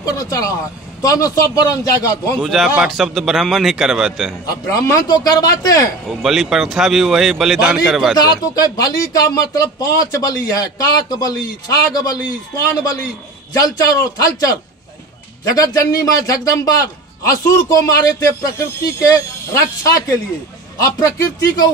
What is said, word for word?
पर चढ़ा तो हमें सब बरन जाएगा। पूजा पाठ सब तो ब्राह्मण ही करवाते हैं। अब ब्राह्मण तो करवाते हैं, वो बलि प्रथा भी वही बलिदान करवाते हैं। तो बलि का मतलब पांच बलि है, काक बलि, छाग बलि, स्वान बलि, जलचर और थलचर। जगत जननी माँ जगदम्बा असुर को मारे थे प्रकृति के रक्षा के लिए। अब प्रकृति को